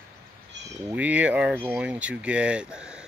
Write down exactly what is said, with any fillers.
we are going to get